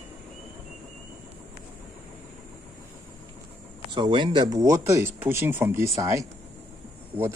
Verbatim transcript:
So when the water is pushing from this side, water